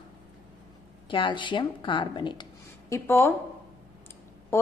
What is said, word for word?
Calcium carbonate. ഇപ്പോൾ